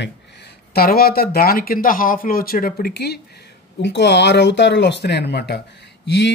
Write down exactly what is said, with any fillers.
తర్వాత దాని కింద హాఫ్లో వచ్చేటప్పటికి ఇంకో ఆరు అవతారాలు వస్తున్నాయి అన్నమాట. ఈ